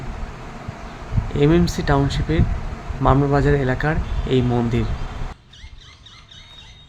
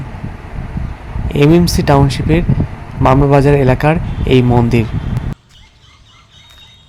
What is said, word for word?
MMC টাউনশিপের মামলাবাজার এলাকার এই মন্দির।